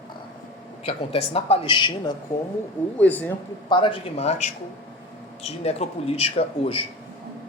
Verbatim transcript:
o que acontece na Palestina como o exemplo paradigmático de necropolítica hoje.